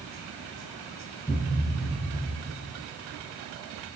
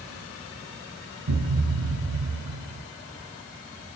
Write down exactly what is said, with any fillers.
(no speech)